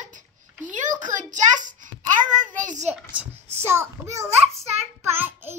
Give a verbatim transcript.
you could just ever visit. So we'll let's start by a